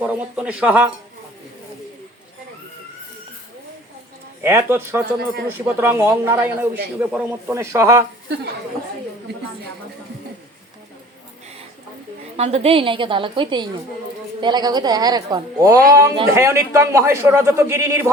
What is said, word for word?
পরমত্তনে সহা এতৎ সচন্দ্র তুলসীপত্রং অং নারায়ণায় বিষ্ণুবে পরমত্তনে সহা আমরা দেই নাই কে দালা কইতেই না তেলা কইতে হ্যাঁ রাখুন ওম ধ্যায়নিত্যং মহেশ্বর রজত গিরি নির্ভ